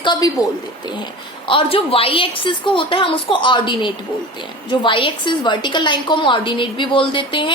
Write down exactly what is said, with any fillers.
कभी बोल देते हैं। और जो वाई एक्सिस को होता है हम उसको ऑर्डिनेट बोलते हैं। जो वाई एक्सिस वर्टिकल लाइन को हम ऑर्डिनेट भी बोल देते हैं